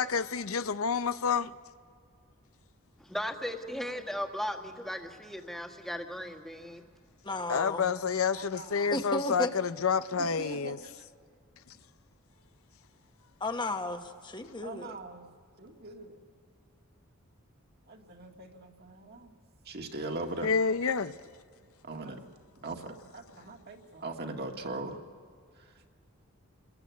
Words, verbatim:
I could see just a room or something? No, I said she had to unblock me because I can see it now. She got a green bean. No. I was about to say, I should have said something so I could have dropped her ass. Oh, no. She good. Oh, no. She good. I just didn't take it like five hours. She still over there? Yeah, yeah. I'm finna, I'm finna, I'm finna go troll.